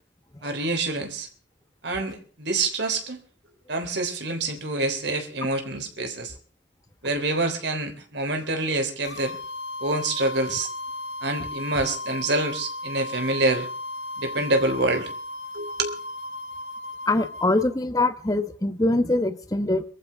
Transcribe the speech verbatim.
a reassurance. And this trust turns his films into a safe emotional spaces where viewers can momentarily escape their own struggles and immerse themselves in a familiar, dependable world. I also feel that his influence is extended